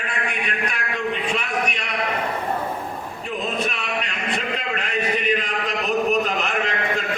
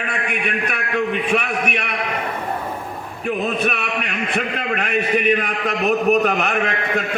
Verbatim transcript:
की जनता को विश्वास दिया, जो हौसला आपने हम सबका बढ़ाया, इसके लिए मैं आपका बहुत बहुत आभार व्यक्त करता हूं।